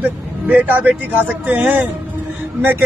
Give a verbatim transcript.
बेटा बेटी खा सकते हैं। मैं